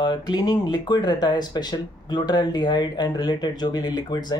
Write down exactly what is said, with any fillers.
cleaning liquid रहता है special, glutaraldehyde and related जो भी लिक्विड्स हैं